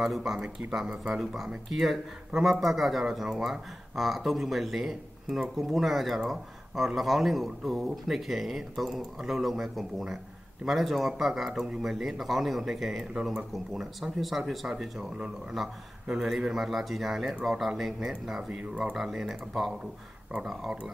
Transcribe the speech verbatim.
value ပါမယ် key ပါမယ် value ပါမယ် key ရဲ့ပထမပတ်ကကြတော့ကျွန်တော်ကအသုံးပြုမဲ့ link component ကကြတော့၎င်း link ကိုနှိပ်ခဲ့ရင်အသုံးအလုပ်လုပ်မဲ့ component ဒီမှာလည်းကျွန်တော်ကပတ်ကအသုံးပြုမဲ့ link ၎င်း link ကိုနှိပ်ခဲ့ရင်အလုပ်လုပ်မဲ့ component စဖြစ်စဖြစ်စဖြစ်ကျွန်တော်အလုပ်လုပ်နော်လွယ်လွယ်လေးပဲဒီမှာလာကြည့်ကြရင်လည်း router link နဲ့ navi router link နဲ့ about router outline